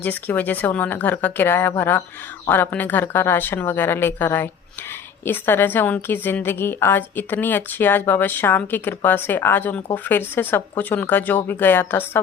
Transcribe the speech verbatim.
जिसकी वजह से उन्होंने घर का किराया भरा और अपने घर का राशन वगैरह लेकर आए। इस तरह से उनकी ज़िंदगी आज इतनी अच्छी, आज बाबा श्याम की कृपा से आज उनको फिर से सब कुछ, उनका जो भी गया था सब